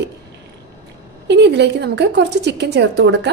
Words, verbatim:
ഇനി ഇതിലേക്ക് നമുക്ക് കുറച്ച് ചിക്കൻ ചേർത്ത് കൊടുക്കാം.